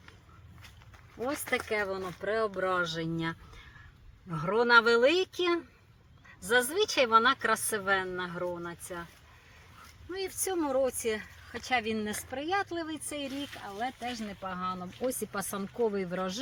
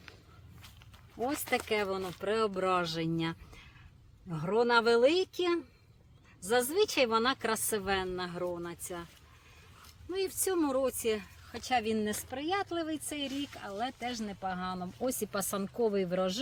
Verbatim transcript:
Ось таке воно преображення. Грона великі. Зазвичай вона красивенна грона ця. Ну і в цьому році, хоча він не сприятливий цей рік, але теж непогано. Ось і пасанковий врожай.